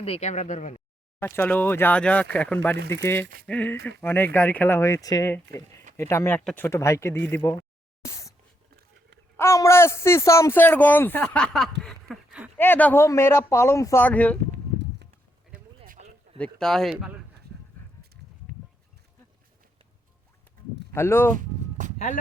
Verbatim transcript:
দেই ক্যামেরা ধরবে না। চলো যাওয়া যাক এখন বাড়ির দিকে। অনেক গাড়ি খেলা হয়েছে, এটা আমি একটা ছোট ভাইকে দিয়ে দিব। আমরা এসছি শামশেরগঞ্জ। এ দেখো মেরা পালং শাক है, दिखता है। Hello hello